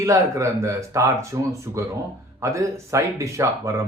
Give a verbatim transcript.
கீழே இருக்கிற அந்த ஸ்டார்ச்சும் சுகரும் அது சைட் டிஷ்ஷாக வர்ற